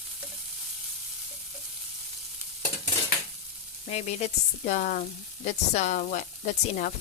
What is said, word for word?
Maybe that's uh, that's uh, that's enough.